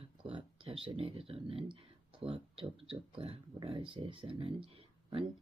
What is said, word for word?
고압 자손에게도 없는 고압 족족과 브라우스에서는 원